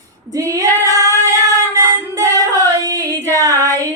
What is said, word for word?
जियरा आनंद होई जाई।